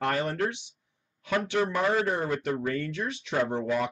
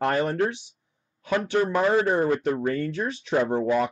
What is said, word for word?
Islanders. Hunter Martyr with the Rangers. Trevor Walker